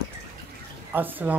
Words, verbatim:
अस्सलाम